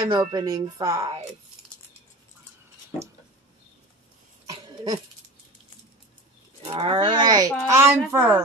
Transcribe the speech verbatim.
I'm opening five. All right, I'm first.